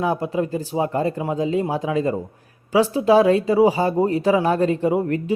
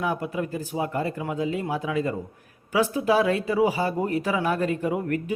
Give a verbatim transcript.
ಪತ್ರ ವಿತರಿಸುವ ಕಾರ್ಯಕ್ರಮದಲ್ಲಿ ಮಾತನಾಡಿದರು. ಪ್ರಸ್ತುತ ರೈತರು ಹಾಗೂ ಇತರ ನಾಗರಿಕರು ವಿದ್ಯುತ್